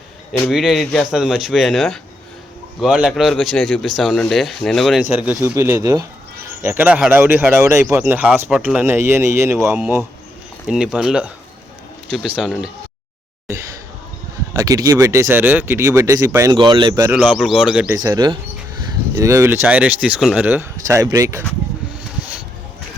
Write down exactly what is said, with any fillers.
నేను video edit చేస్తే మర్చిపోయాను. గోడలు ఎక్కడి వరకు వచ్చినాయో చూపిస్తూ ఉండండి. నిన్న కూడా నేను సరిగ్గా చూపించలేదు. ఎక్కడ హడావుడి హడావుడి అయిపోతుంది. హాస్పిటల్ అని అయ్యని ఇయ్యని వామ్మో ఇన్ని పనులు చూపిస్తూ ఉండండి. ఆ కిటికీ పెట్టేశారు. కిటికీ పెట్టేసి పైన గోడలు అయిపోయారు. లోపల గోడ కట్టేశారు. ఇదిగో వీళ్ళు చాయ్ రెస్ట్ తీసుకున్నారు. చాయ్ బ్రేక్.